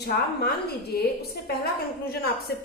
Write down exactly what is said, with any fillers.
अच्छा, मान लीजिए उसने पहला कंक्लूजन आपसे